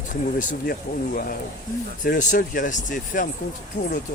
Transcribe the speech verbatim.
très mauvais souvenir pour nous. Hein. C'est le seul qui est resté ferme contre pour l'auto.